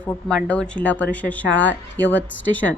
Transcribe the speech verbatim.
fort मांडव जिल्हा परिषद शाळा यवत स्टेशन